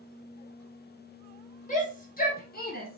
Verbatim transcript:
Mister Penis!